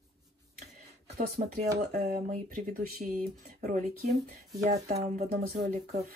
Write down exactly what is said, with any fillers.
Кто смотрел э, мои предыдущие ролики, я там в одном из роликов